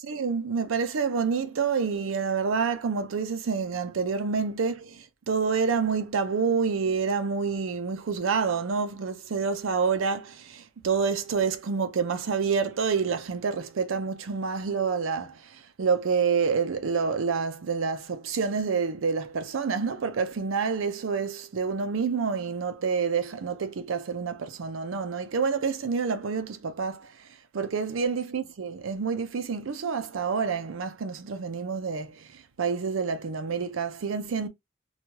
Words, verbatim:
Sí, me parece bonito y la verdad, como tú dices en- anteriormente, todo era muy tabú y era muy, muy juzgado, ¿no? Gracias a Dios ahora todo esto es como que más abierto y la gente respeta mucho más lo, la, lo que, el- lo- las, de las opciones de, de las personas, ¿no? Porque al final eso es de uno mismo y no te deja, no te quita ser una persona o no, ¿no? Y qué bueno que hayas tenido el apoyo de tus papás porque es bien difícil, es muy difícil, incluso hasta ahora, en más que nosotros venimos de países de Latinoamérica, siguen siendo